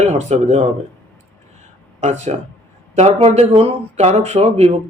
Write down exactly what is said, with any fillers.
হোয়াটসঅ্যাপে দেওয়া হবে। আচ্ছা, তারপর দেখুন কারক সহ বিভক্তি